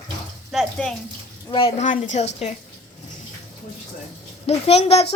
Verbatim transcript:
That thing right behind the toaster. Which thing? The thing that's